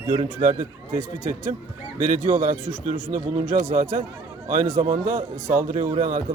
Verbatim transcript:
Görüntülerde tespit ettim. Belediye olarak suç duyurusunda bulunacağız zaten. Aynı zamanda saldırıya uğrayan arkadaşlar